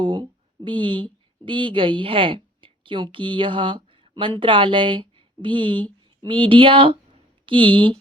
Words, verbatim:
भी दी गई है, क्योंकि यह मंत्रालय भी मीडिया की